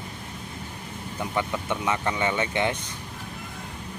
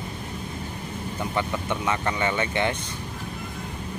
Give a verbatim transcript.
tempat peternakan lele guys.